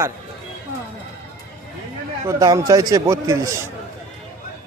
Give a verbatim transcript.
তো দাম চাইছে বত্রিশ।